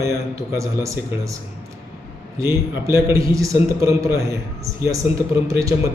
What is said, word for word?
या तुका झाला सेकळस. म्हणजे आपल्याकडे ही जी संत परंपरा आहे, या संत परंपरेच्या